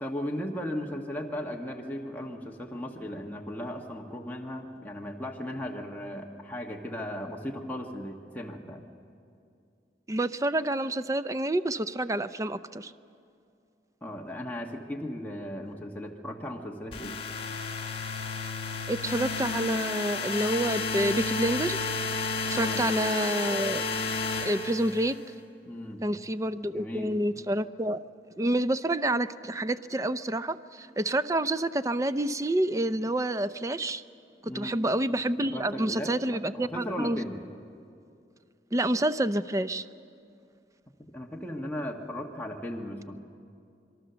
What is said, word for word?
طب وبالنسبة للمسلسلات بقى الأجنبي، سيبك بقى من المسلسلات المصري لأنها كلها أصلا مفروغ منها، يعني ما يطلعش منها غير آه، حاجة كده بسيطة خالص اللي تسمع فعلا. بتفرج على مسلسلات اجنبي بس بتفرج على افلام اكتر. اه لا، أنا سكتي ال- المسلسلات، اتفرجت على مسلسلات إيه؟ اتفرجت على اللي هو بيكي بلندرز، اتفرجت على بريزون بريك. كان امم. في برضو ايه جميل. تاني اتفرجت. مش بتفرج على كت- حاجات كتير قوي الصراحة. اتفرجت على مسلسل كانت عاملاه دي سي اللي هو فلاش، كنت بحبه امم. قوي، بحب مسلسل المسلسلات اللي فلاش بيبقى فيها مسلسل ولا حاجة. فيلم؟ لا، مسلسل ذا فلاش. أنا فاكر إن أنا اتفرجت على فيلم اسمه.